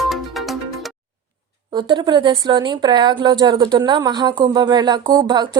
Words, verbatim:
ఉత్తరప్రదేశ్లోని ప్రయాగ్లో జరుగుతున్న మహాకుంభమేళాకు భక్తులు